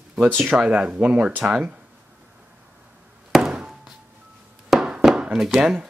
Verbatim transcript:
Let's try that one more time. And again.